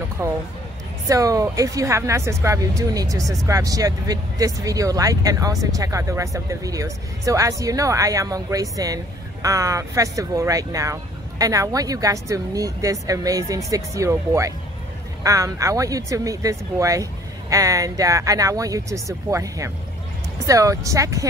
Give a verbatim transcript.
Nicole. So if you have not subscribed, you do need to subscribe, share the vid this video, like, and also check out the rest of the videos. So as you know, I am on Grayson uh, Festival right now, and I want you guys to meet this amazing six-year-old boy. Um, I want you to meet this boy, and uh, and I want you to support him. So check him